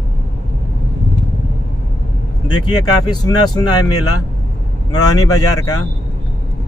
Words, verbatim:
देखिए काफी सुना सुना है मेला गड़ौनी बाजार का।